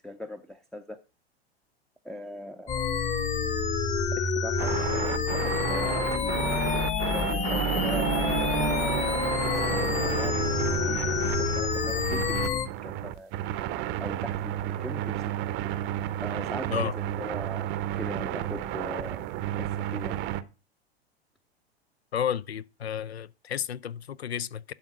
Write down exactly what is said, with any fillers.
أجرب الإحساس ده. آه، السباحة أو تحت البيكون بيبسي. آه، ساعات بنزل اه اللي هو كده باخد آه، بس كده. هو اللي بيبقى تحس ان انت بتفك جسمك كده.